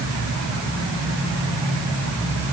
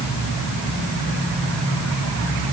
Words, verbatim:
(no speech)